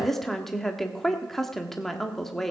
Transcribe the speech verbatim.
this time to have been quite accustomed to my uncle's ways.